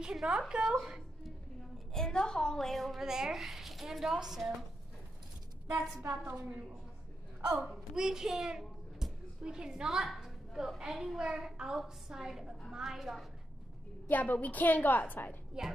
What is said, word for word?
You cannot go in the hallway over there, and also, that's about the only rule. Oh, we can, we cannot go anywhere outside of my yard. Yeah, but we can go outside. Yeah.